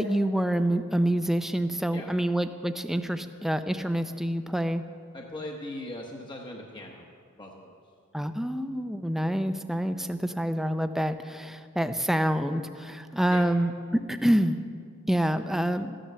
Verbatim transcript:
you were a, mu- a musician, so I Yeah. mean, what which interest uh, instruments do you play? I play the, uh, synthesizer and the piano, both of those. Oh, nice, nice synthesizer. I love that that sound. Yeah. Um, yeah. Um,